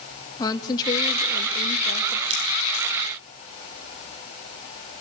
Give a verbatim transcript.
Concentrated and in